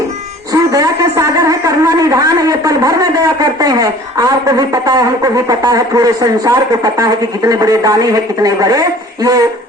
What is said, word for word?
शिव दया के सागर है, करुणा निधान है, ये पल भर में दया करते हैं। आपको भी पता है, हमको भी पता है, पूरे संसार को पता है कि कितने बड़े दानी है, कितने बड़े ये